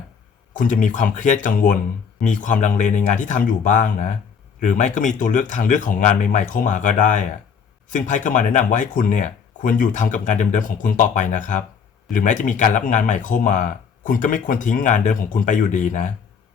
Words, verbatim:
คุณจะมีความเครียดกังวลมีความลังเลในงานที่ทำอยู่บ้างนะหรือไม่ก็มีตัวเลือกทางเลือกของงานใหม่ๆเข้ามาก็ได้อะซึ่งไพ่ก็มาแนะนำว่าให้คุณเนี่ยควรอยู่ทำกับงานเดิมๆของคุณต่อไปนะครับหรือแม้จะมีการรับงานใหม่เข้ามาคุณก็ไม่ควรทิ้งงานเดิมของคุณไปอยู่ดีนะ